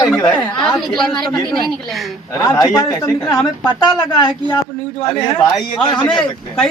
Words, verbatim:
आप निकले हमारे पति नहीं निकले हैं। आप छुपा रहे निकले, हमें पता लगा है कि आप न्यूज वाले हैं और हमें